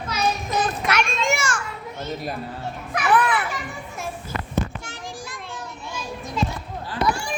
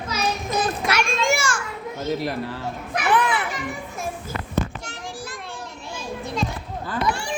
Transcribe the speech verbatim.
కదిర్లానా